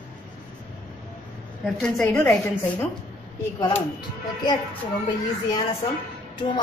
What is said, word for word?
Left hand சைடும் right hand சைடும் ஈக்குவலாக வந்துட்டு. ஓகே, ரொம்ப ஈஸியான சம். டூ